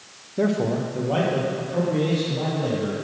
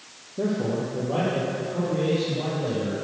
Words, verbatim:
Therefore, the right of appropriation by labor